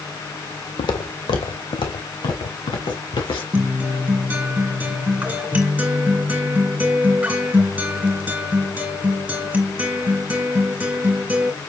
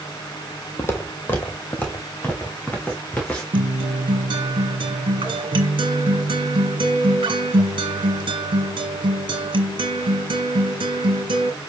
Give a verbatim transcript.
(no speech)